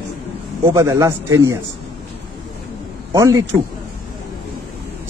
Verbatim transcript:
over the last ten years. Only two.